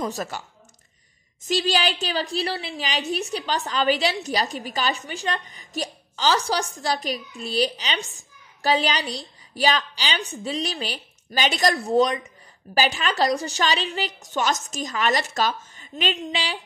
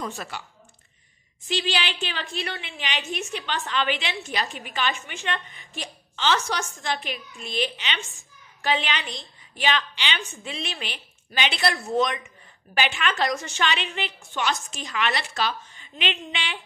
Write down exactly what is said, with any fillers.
हो सका। सीबीआई के वकीलों ने न्यायाधीश के पास आवेदन किया कि विकास मिश्रा की अस्वस्थता के लिए एम्स कल्याणी या एम्स दिल्ली में मेडिकल वार्ड बैठाकर उसे शारीरिक स्वास्थ्य की हालत का निर्णय